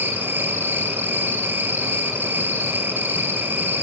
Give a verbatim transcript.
(no speech)